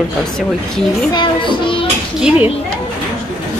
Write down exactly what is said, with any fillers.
Сколько всего? Киви. Киви?